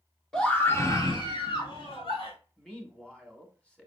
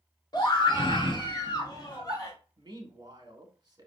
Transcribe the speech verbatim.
Meanwhile,